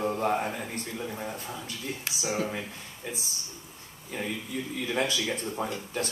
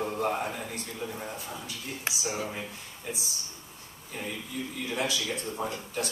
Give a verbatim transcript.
blah, blah, blah, and it needs to be living like that for a hundred years. So I mean, it's, you know, you, you'd eventually get to the point of desperation.